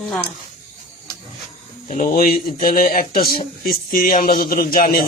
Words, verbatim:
না তাহলে ওই তাহলে একটা স্ত্রী আমরা যতটুকু জানি